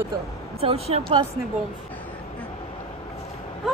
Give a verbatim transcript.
Це очень опасный бомж.